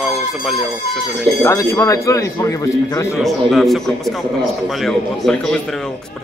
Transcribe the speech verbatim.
Заболел, к сожалению. А на чемпионате тоже не смог не выступить? Да, все пропускал, потому что болел. Вот только выздоровел к спортсмену.